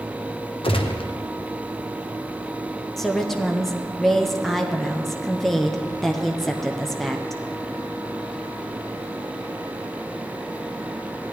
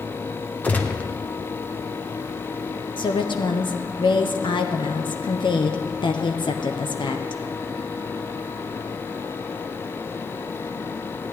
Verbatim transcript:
Sir Richmond's raised eyebrows conveyed that he accepted this fact.